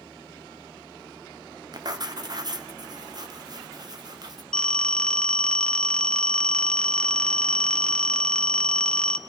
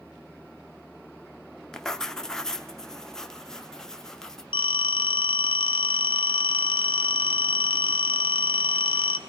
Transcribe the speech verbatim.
(no speech)